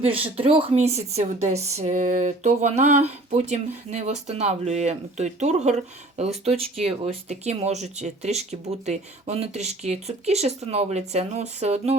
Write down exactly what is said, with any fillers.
більше трьох місяців десь, то вона потім не встановлює той тургор. Листочки ось такі можуть трішки бути, вони трішки цупкіше становляться, але все одно